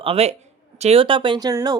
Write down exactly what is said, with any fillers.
అవే చేయూత పెన్షన్లను